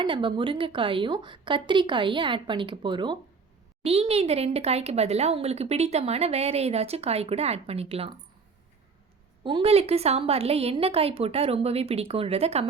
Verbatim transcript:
நம்ம முருங்கைக்காயும் கத்திரிக்காயும் ஆட் பண்ணிக்க போகிறோம். நீங்கள் இந்த ரெண்டு காய்க்கு பதிலாக உங்களுக்கு பிடித்தமான வேறு ஏதாச்சும் காய் கூட ஆட் பண்ணிக்கலாம். உங்களுக்கு சாம்பாரில் என்ன காய் போட்டால் ரொம்பவே பிடிக்கும்ன்றதை கமெண்ட்